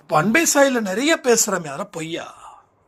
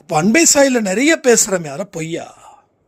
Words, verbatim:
பண்பை சாயில நிறைய பேசுகிறோமே, அதெல்லாம் பொய்யா?